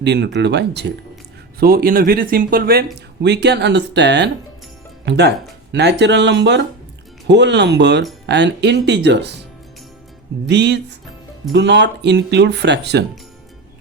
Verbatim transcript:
denoted by Z. So in a very simple way we can understand that natural number, whole number and integers, these do not include fraction.